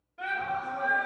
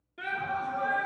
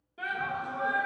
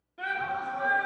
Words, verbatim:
(no speech)